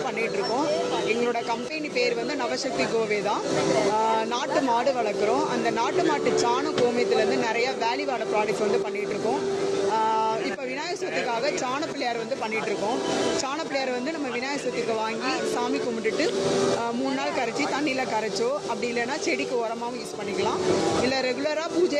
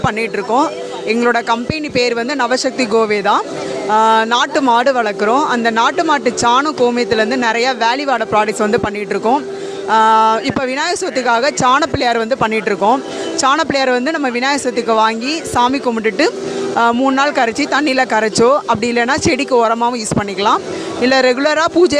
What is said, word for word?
பண்ணிகிட்ருக்கோம். எங்களோட கம்பெனி பேர் வந்து நவசக்தி கோவே தான். நாட்டு மாடு வளர்க்குறோம். அந்த நாட்டு மாட்டு சாணம் கோமியத்துலேருந்து நிறையா வேல்யூவான ப்ராடக்ட்ஸ் வந்து பண்ணிகிட்ருக்கோம். இப்போ விநாயகர் சதுர்த்திக்காக சாணப்பிள்ளையார் வந்து பண்ணிகிட்ருக்கோம். சாணப்பிள்ளையார் வந்து நம்ம விநாயகர் சதுர்த்திக்கு வாங்கி சாமி கும்பிட்டுட்டு மூணு நாள் கரைச்சி தண்ணியில் கரைச்சோ அப்படி இல்லைன்னா செடிக்கு உரமாகவும் யூஸ் பண்ணிக்கலாம். இல்லை ரெகுலராக பூஜை